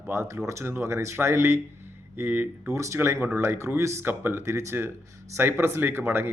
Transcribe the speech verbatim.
വാദത്തിൽ ഉറച്ചു നിന്നു. അങ്ങനെ ഇസ്രായേലി ഈ ടൂറിസ്റ്റുകളെയും കൊണ്ടുള്ള ഈ ക്രൂയിസ് കപ്പൽ തിരിച്ച് സൈപ്രസിലേക്ക് മടങ്ങി